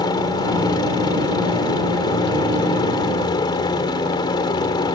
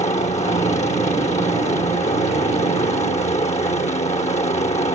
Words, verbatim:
(no speech)